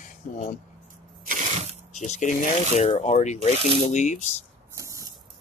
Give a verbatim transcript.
Um, just getting there. They're already raking the leaves.